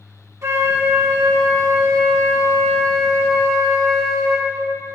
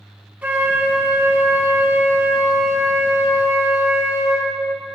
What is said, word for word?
(no speech)